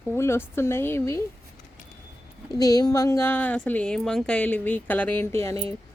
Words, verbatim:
పువ్వులు వస్తున్నాయి. ఇవి ఇది ఏం వంగ, అసలు ఏం వంకాయలు ఇవి, కలర్ ఏంటి అని